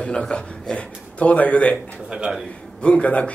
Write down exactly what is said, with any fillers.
夜中、え東大で文化なく